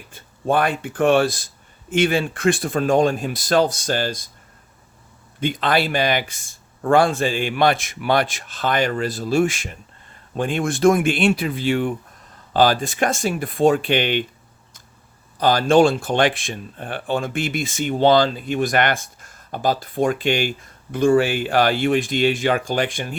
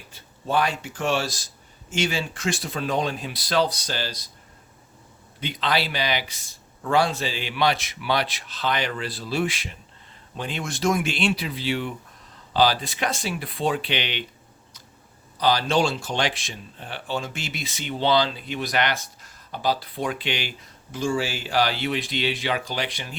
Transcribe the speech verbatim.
Why? Because even Christopher Nolan himself says the IMAX runs at a much, much higher resolution. When he was doing the interview uh, discussing the four K uh, Nolan collection uh, on a B B C One, he was asked about the four K Blu-ray uh, U H D H D R collection.